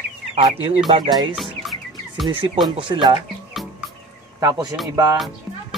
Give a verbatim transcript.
At yung iba guys, sinisipon po sila. Tapos yung iba,